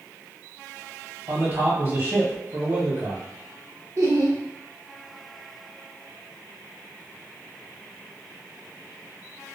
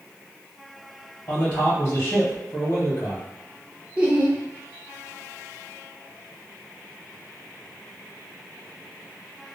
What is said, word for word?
On the top was a ship for a weathercock.